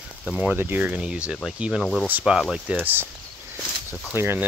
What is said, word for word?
the more the deer are going to use it. Like even a little spot like this. So clearing this.